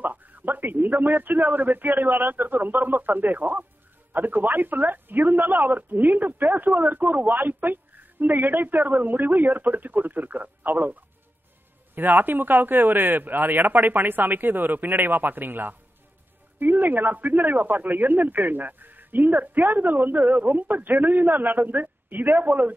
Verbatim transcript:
But இந்த முயற்சியில அவர் வெற்றி அடைவாராங்கிறது ரொம்ப ரொம்ப சந்தேகம். அதுக்கு வாய்ப்பு இல்லை. இருந்தாலும் அவர் மீண்டும் பேசுவதற்கு ஒரு வாய்ப்பை இந்த இடைத்தேர்தல் முடிவு ஏற்படுத்தி கொடுத்திருக்கிறது. அவ்வளவுதான். இது அதிமுகவுக்கு ஒரு எடப்பாடி பழனிசாமிக்கு இது ஒரு பின்னடைவா பாக்குறீங்களா? இல்லைங்க, நான் பின்னடைவா பார்க்கல. என்னன்னு கேளுங்க, இந்த தேர்தல் வந்து ரொம்ப ஜெனுவினா நடந்து இதே போல